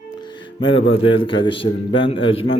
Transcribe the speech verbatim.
Merhaba değerli kardeşlerim, ben Ercüment